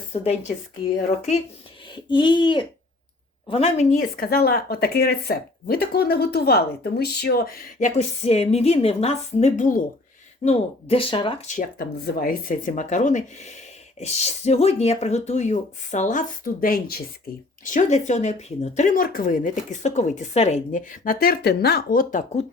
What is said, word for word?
студентські роки. І вона мені сказала отакий рецепт. Ми такого не готували, тому що якось мівіни в нас не було. Ну, дешарак, чи як там називаються ці макарони. Сьогодні я приготую салат студенческий. Що для цього необхідно? Три морквини, такі соковиті, середні, натерти на отаку